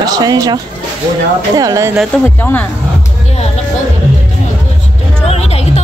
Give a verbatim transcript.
身上，对了，来来都会讲啦。